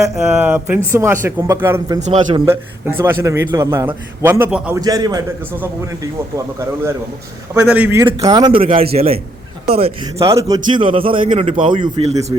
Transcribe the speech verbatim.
Prince മാഷ്, കുമ്പക്കാരൻ Prince മാഷുണ്ട്. Prince മാഷിൻ്റെ വീട്ടിൽ വന്നതാണ്. വന്നപ്പോൾ ഔചാര്യമായിട്ട് ക്രിസ്മസ് അപ്പൂപ്പനും ടീമും ഒക്കെ വന്നു, കരവലുകാർ വന്നു. അപ്പോൾ എന്തായാലും ഈ വീട് കാണേണ്ട ഒരു കാഴ്ച അല്ലേ സാറ്? കൊച്ചി എന്ന് പറഞ്ഞാൽ സാർ എങ്ങനെയുണ്ട് ഇപ്പോൾ? How you feel this?